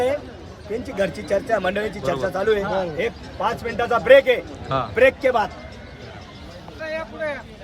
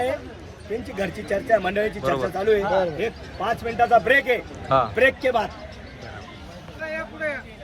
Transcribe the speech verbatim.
त्यांची घरची चर्चा मंडळीची चर्चा चालू आहे. एक पाच मिनिटाचा ब्रेक आहे. ब्रेक के बाद